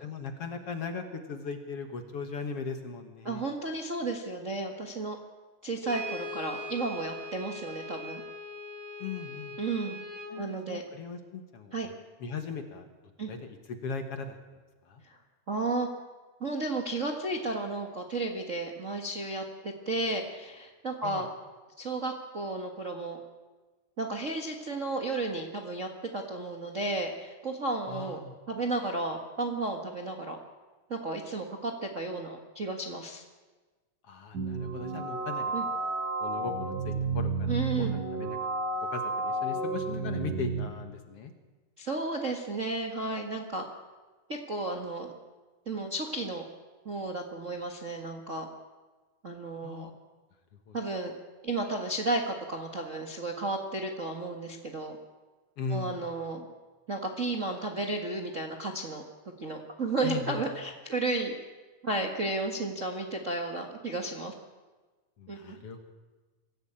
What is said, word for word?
でもなかなか長く続いているご長寿アニメですもんあ、ほね。んとにそうですよね。私の小さい頃から今もやってますよね、多分。うんうん。うん、ちなみにそのなのでクレヨンしんちゃんはい。を見始めたのってうん。だいたいいつぐらいからだったんですか？ああ、もうでも気が付いたらなんかテレビで毎週やってて、なんええ。か小学校の頃も、なんか平日の夜に多分やってたと思うので、ご飯をああ。食べながら晩御飯を食べながら、なんかいつもかかってたような気がします。ああ、なるほど。じゃあもうかなりうん。物心ついた頃かうらご飯ん。食べながら、ご家族で一緒に過ごしながら見ていたんですね。そうですね、はい。なんか結構あの、でも初期の方だと思いますね、なんか。あの、ああ、なるほど。多分、今多分主題歌とかも多分すごい変わってるとは思うんですけど、もうあうん。の、なんかピーマン食べれる？みたいな歌詞の時の、うん多分うん。古い、はい、クレヨンしんちゃん見てたような気がします。うんうん。なる